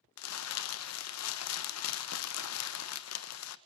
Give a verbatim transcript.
(no speech)